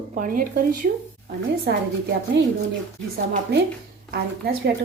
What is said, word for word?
પાણી એડ કરીશું અને સારી રીતે આપણે ઈનોને દિશામાં આપણે આ રીતના જ ફેટો